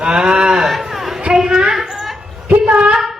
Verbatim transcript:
อ่าใครคะพี่ป๊อป